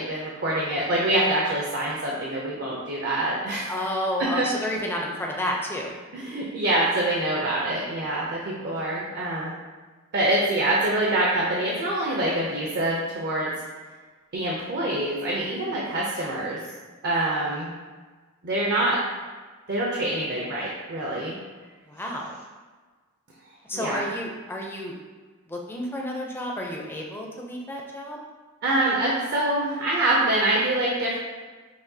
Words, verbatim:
been recording it. Like, we have to actually sign something that we won't do that. Oh, oh, so they're even out in front of that too. Yeah, so they know about it. Yeah, the people are, um but it's yeah, it's a really bad company. It's not only, like, abusive towards the employees, I mean, even the customers, um, they're not they don't treat anybody right, really. Wow. So are Yeah. you are you looking for another job? Are you able to leave that job? Um, and so I have been, I do, like, diff